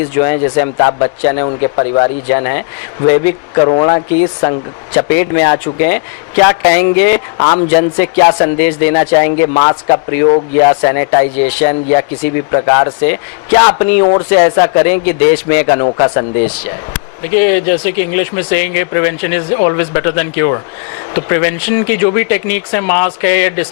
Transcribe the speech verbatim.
जो हैं जैसे अमिताभ बच्चन है, उनके परिवारी जन हैं, वे भी कोरोना की चपेट में आ चुके हैं। क्या कहेंगे, आम जन से क्या संदेश देना चाहेंगे? मास्क का प्रयोग या सैनिटाइजेशन या किसी भी प्रकार से क्या अपनी ओर से ऐसा करें कि देश में एक अनोखा संदेश जाए? देखिए, जैसे कि इंग्लिश में सेइंग है, prevention is always better than cure. तो प्रिवेंशन की जो भी टेक्निक्स हैं, मास्क है या